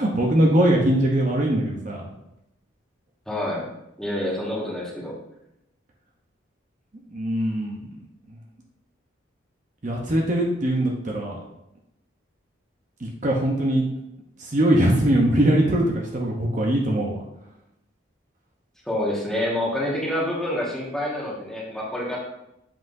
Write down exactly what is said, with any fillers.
僕の語彙が貧弱で悪いんだけどさ。はい。いやいや、そんなことないですけど。うーん。やつれてるって言うんだったら、一回本当に強い休みを無理やり取るとかした方が僕はいいと思そうですね。まあ、お金的な部分が心配なのでね、まあ、これが